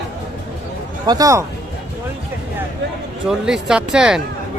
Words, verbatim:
কত? চল্লিশ চাচ্ছেন।